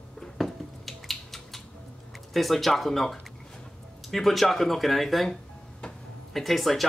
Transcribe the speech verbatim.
Tastes like chocolate milk. If you put chocolate milk in anything, it tastes like chocolate.